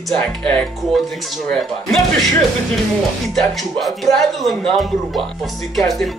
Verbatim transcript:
Итак, э, кодекс рэпа. Напиши это дерьмо. Итак, чувак, правило номер один. После каждой